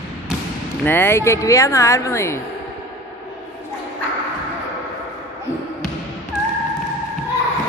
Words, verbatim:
Nei, kiekvieną Arminai.